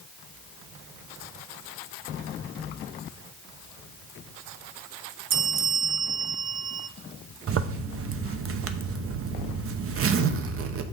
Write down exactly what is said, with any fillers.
(no speech)